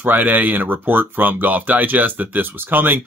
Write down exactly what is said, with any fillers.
Friday in a report from Golf Digest that this was coming.